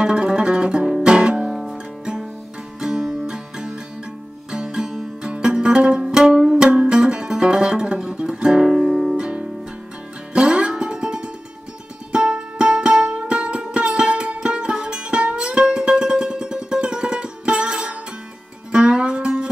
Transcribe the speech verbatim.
(no speech)